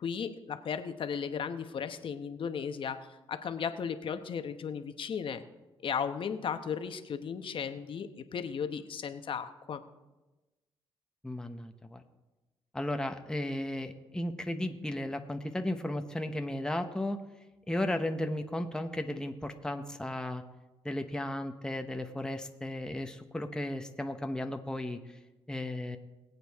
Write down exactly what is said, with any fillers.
Qui la perdita delle grandi foreste in Indonesia ha cambiato le piogge in regioni vicine e ha aumentato il rischio di incendi e periodi senza acqua. Mannaggia, guarda. Allora, è incredibile la quantità di informazioni che mi hai dato e ora rendermi conto anche dell'importanza delle piante, delle foreste e su quello che stiamo cambiando poi, ehm